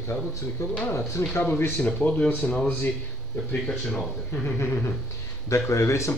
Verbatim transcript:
Kabel, crni kabel, a, crni kabel visi na podu i on se nalazi prikačen ovde. Dakle, već sam